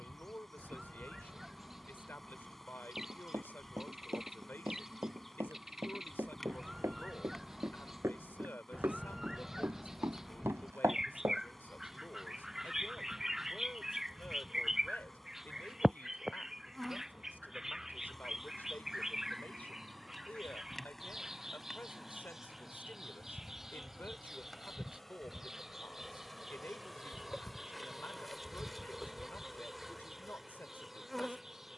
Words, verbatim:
The law of association, established by purely psychological observation, is a purely psychological law, and may serve as a sample of what is possible in the way of discovering such laws. Again, words heard or read enable you to act in reference to the matters about which they give information. Here, again, a present sensible stimulus, in virtue of habits formed in the past, enables you to act in a manner appropriate to an object which is not sensibly present.